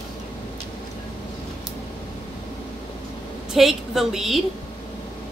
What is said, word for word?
take the lead